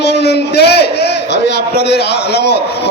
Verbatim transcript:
বললেন যে আমি আপনাদের আলামত